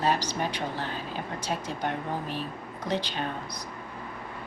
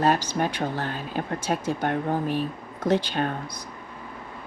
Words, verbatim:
collapsed metro line and protected by roaming glitch hounds.